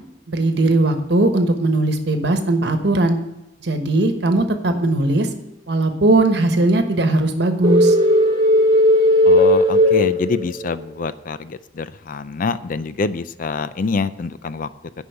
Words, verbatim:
Beri diri waktu untuk menulis bebas tanpa aturan. Jadi, kamu tetap menulis walaupun hasilnya tidak harus bagus. Oh, oke. Jadi bisa buat target sederhana dan juga bisa ini ya, tentukan waktu tertentu